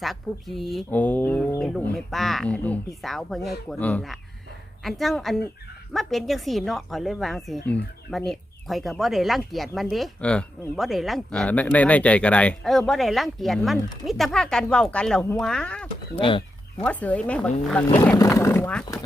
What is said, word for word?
ซักผู้ผีเป็นลูกแม่ป้าลูกพี่สาวพ่อใหญ่กวนนี่ล่ะอันจังอันมาเป็นจังซี่เนาะข่อยเลยวางสิบัดนี้ข่อยก็บ่ได้รังเกียจมันเด้เออบ่ได้รังเกียจในในในใจก็ได้เออบ่ได้รังเกียจมันมีแต่พากันเว้ากันแล้วหัวหัวเสยแม่บักบักแก่หัว